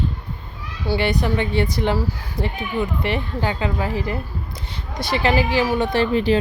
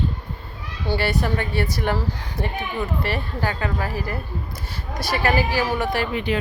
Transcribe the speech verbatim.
guys আমরা গিয়েছিলাম একটু ঘুরতে ঢাকার বাইরে, তো সেখানে গিয়ে মূলত ভিডিও